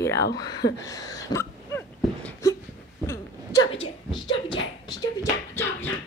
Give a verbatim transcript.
đâu. Jumpy jacks, jumpy jacks, jumpy jacks, jumpy jacks.